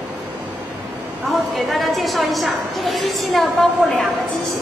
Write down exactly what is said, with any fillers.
然后给大家介绍一下，这个机器呢包括两个机型。